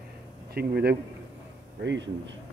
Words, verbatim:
Thing without raisins.